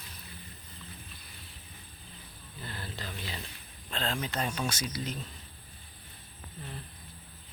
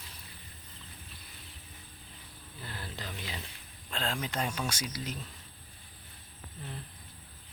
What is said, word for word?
Yan, dami yan. Marami tayong pang seedling. Hmm.